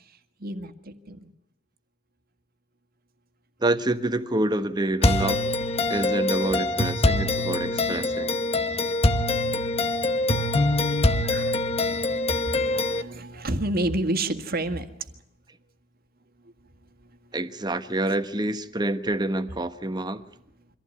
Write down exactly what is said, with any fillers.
You matter too. That should be the code of the day. You know, love isn't about impressing, it's about expressing. Maybe we should frame it. Exactly, or at least printed in a coffee mug.